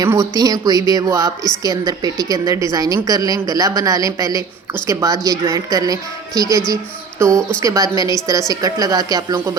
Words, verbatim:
मोती हैं कोई भी, वो आप इसके अंदर पेटी के अंदर डिज़ाइनिंग कर लें, गला बना लें पहले, उसके बाद ये ज्वाइंट कर लें। ठीक है जी। तो उसके बाद मैंने इस तरह से कट लगा के आप लोगों को